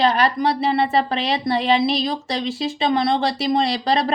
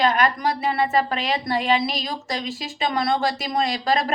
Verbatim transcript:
आत्मज्ञानाचा प्रयत्न यांनी युक्त विशिष्ट मनोगतीमुळे परब्रह्म